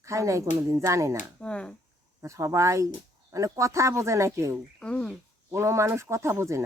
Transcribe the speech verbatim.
খাই নাই কোনোদিন, জানে না। সবাই মানে কথা বোঝে না, কেউ কোনো মানুষ কথা বোঝে না।